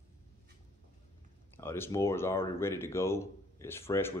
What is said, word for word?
Uh, this mower is already ready to go. It's fresh with